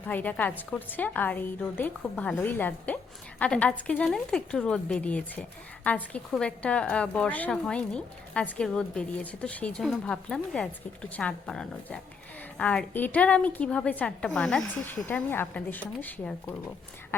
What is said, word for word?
ভাইরা কাজ করছে আর এই রোদে খুব ভালোই লাগবে। আর আজকে জানেন তো একটু রোদ বেরিয়েছে, আজকে খুব একটা বর্ষা হয়নি, আজকে রোদ বেরিয়েছে, তো সেই জন্য ভাবলাম যে আজকে একটু চাট বানানো যাক। আর এটার আমি কিভাবে চাটটা বানাচ্ছি সেটা আমি আপনাদের সঙ্গে শেয়ার করব।